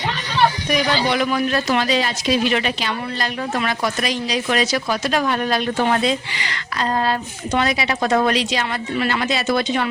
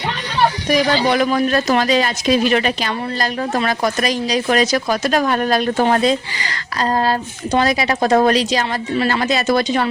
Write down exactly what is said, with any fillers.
তো এবার বলো বন্ধুরা, তোমাদের আজকের ভিডিওটা কেমন লাগলো, তোমরা কতটা এনজয় করেছো, কতটা ভালো লাগলো তোমাদের। তোমাদেরকে একটা কথা বলি যে আমাদের মানে আমাদের এত বছর জন্ম